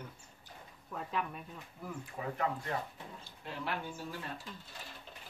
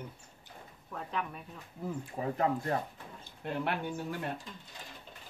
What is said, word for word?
ขวาจำไหมพี่น้องอืมขวาจำเสียเป็นบ้านนิดนึงได้ไหม